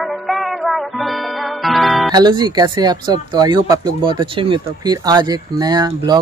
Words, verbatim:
Hello जी, कैसे हैं आप सब। तो आई होप आप लोग बहुत अच्छे होंगे। तो फिर आज एक नया ब्लॉग